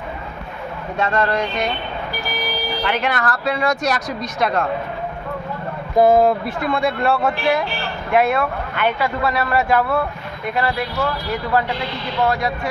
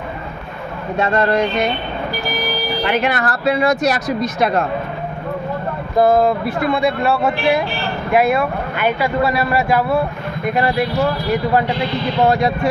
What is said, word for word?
দাদা রয়েছে। আর এখানে হাফ প্যান্ট রয়েছে একশো বিশ টাকা। তো বৃষ্টির মধ্যে ব্লগ হচ্ছে, যাই হোক আরেকটা দোকানে আমরা যাব, এখানে দেখবো এই দোকানটাতে কী কী পাওয়া যাচ্ছে।